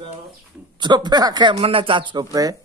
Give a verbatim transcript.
Cope akeh meneh cah cope.